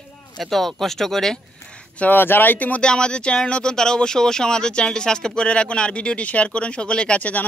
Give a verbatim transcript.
এত কষ্ট করে। সো যারা ইতিমধ্যে আমাদের চ্যানেল নতুন তারা অবশ্যই অবশ্যই আমাদের চ্যানেলটি সাবস্ক্রাইব করে রাখুন আর ভিডিওটি শেয়ার করুন সকলের কাছে জানান।